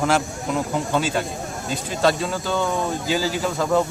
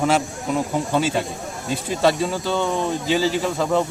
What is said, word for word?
খনার কোনো খনি থাকে নিশ্চয়ই, তার জন্য তো জিওলজিক্যাল সার্ভে